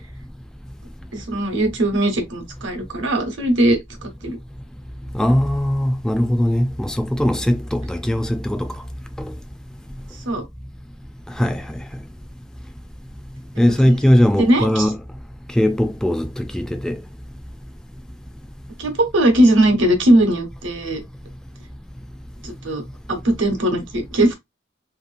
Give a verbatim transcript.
その YouTube ミュージックも使えるから、それで使ってる。ああ、なるほどね。まあ、そことのセット抱き合わせってことか。そう。はいはいはい。えー最近はじゃあもっぱら ね、K-ケーポップ をずっと聞いてて。K-ケーポップ だけじゃないけど、気分によってちょっとアップテンポの K-ケーポップ